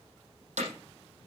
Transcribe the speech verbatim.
(no speech)